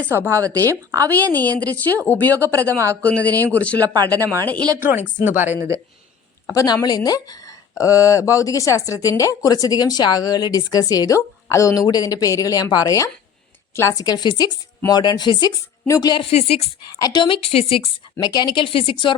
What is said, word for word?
സ്വഭാവത്തെയും അവയെ നിയന്ത്രിച്ച് ഉപയോഗപ്രദമാക്കുന്നതിനെയും കുറിച്ചുള്ള പഠനമാണ് ഇലക്ട്രോണിക്സ് എന്ന് പറയുന്നത്. അപ്പോൾ നമ്മൾ ഇന്ന് ഭൗതിക ശാസ്ത്രത്തിൻ്റെ കുറച്ചധികം ശാഖകൾ ഡിസ്കസ് ചെയ്തു. അതൊന്നുകൂടി അതിൻ്റെ പേരുകൾ ഞാൻ പറയാം. Classical physics, modern physics, nuclear physics, atomic physics, mechanical physics or